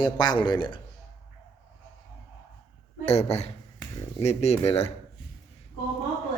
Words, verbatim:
เนี่ยกว้างเลยเนี่ยเออไปรีบๆเลยนะ